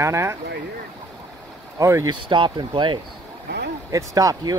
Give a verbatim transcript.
Down at? Right here. Oh, you stopped in place. Huh? It stopped you.